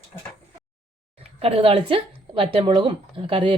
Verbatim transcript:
കടുക് താളിച്ച് വറ്റമുളകും കറിവേപ്പിലയും